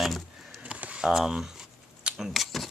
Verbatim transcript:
Um,